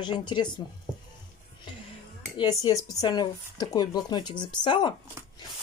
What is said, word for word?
Даже интересно. Я себе специально в такой блокнотик записала.